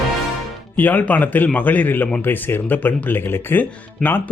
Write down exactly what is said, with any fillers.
யாழ்ப்பாணத்தில் மகளிர் இல்லம் ஒன்றை சேர்ந்த பெண் பிள்ளைகளுக்கு நாற்பது